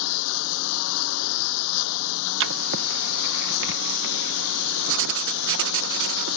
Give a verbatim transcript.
(no speech)